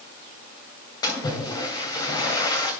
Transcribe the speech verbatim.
(no speech)